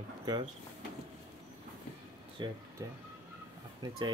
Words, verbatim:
कर सकते हैं। आपने चाहिए